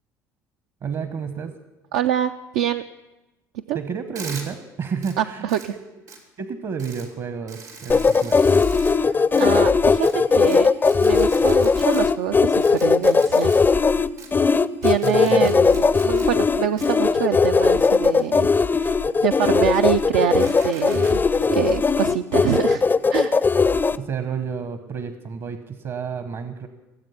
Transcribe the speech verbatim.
Hola, ¿cómo estás? Hola, bien. ¿Y tú? Te quería preguntar, Ah, ok. ¿qué tipo de videojuegos te gusta jugar? Ah, fíjate que me gustan mucho los juegos de supervivencia. Tienen, bueno, me gusta mucho el tema ese de, de farmear y crear este eh, cositas. O sea, rollo Project Zomboid, quizá Minecraft.